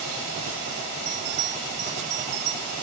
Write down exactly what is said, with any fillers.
(no speech)